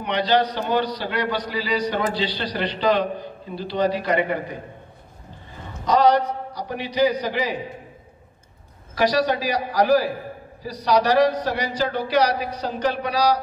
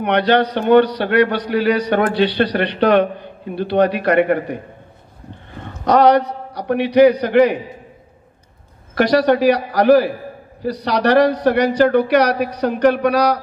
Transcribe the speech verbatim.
माझ्या समोर सगळे बसलेले सर्व ज्येष्ठ श्रेष्ठ हिंदुत्ववादी कार्यकर्ते, आज आपण इथे सगळे कशासाठी आलोय हे साधारण सगळ्यांच्या डोक्यात एक संकल्पना